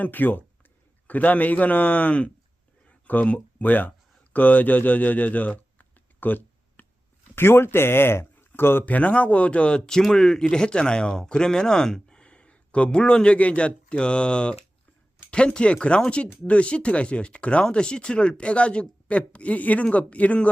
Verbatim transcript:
비옷. 그 다음에 이거는 그 뭐, 뭐야 그 저 저 저 저 저 그 비 올 때 그 배낭하고 저 짐을 이래 했잖아요. 그러면은 그 물론 여기 이제 어 텐트에 그라운드 시트, 시트가 있어요. 그라운드 시트를 빼가지고 빼 이런 거 이런 거